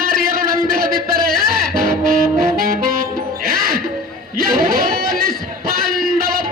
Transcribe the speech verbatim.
ನಂಬಿರದಿದ್ದರೆ